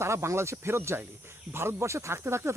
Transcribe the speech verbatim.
তারা বাংলাদেশে ফেরত যায়নি, ভারতবর্ষে থাকতে থাকতে